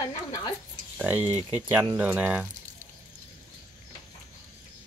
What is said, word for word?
Tại vì cái chanh rồi nè.